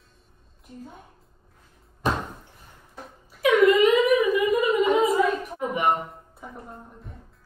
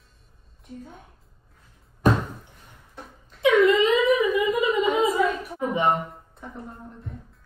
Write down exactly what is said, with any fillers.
Do they? That's like Taco Bell. Taco Bell, okay.